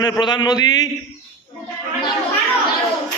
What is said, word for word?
প্রধান নদী